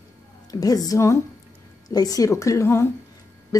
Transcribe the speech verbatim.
بهزهم ليصيروا كلهم